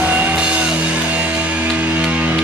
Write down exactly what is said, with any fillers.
(no speech)